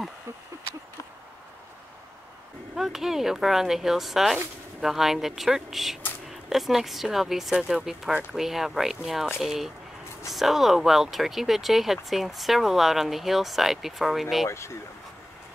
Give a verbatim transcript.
Okay, over on the hillside, behind the church, that's next to Alvisa Adobe Park, we have right now a solo wild turkey, but Jay had seen several out on the hillside before we now made... I see them.